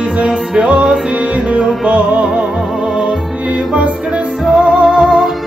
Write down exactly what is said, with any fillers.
În слезы любовь и воскресенье.